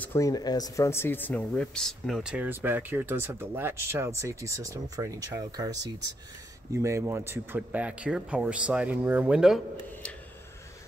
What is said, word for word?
Clean as the front seats, no rips, no tears back here. It does have the latch child safety system for any child car seats you may want to put back here. Power sliding rear window.